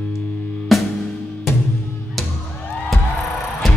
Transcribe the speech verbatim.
(no speech)